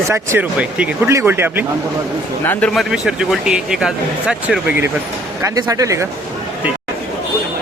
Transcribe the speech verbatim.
सातशे रुपये. ठीक आहे. कुठली गोल्टी आपली? नांदूर मधमेश्वरची गोल्टी एक हजार सातशे रुपये गेली फक्त. कांदे साठवले का?